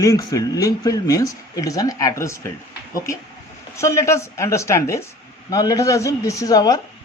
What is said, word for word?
link field. Link field means it is an address field. Okay. So let us understand this. Now let us assume this is our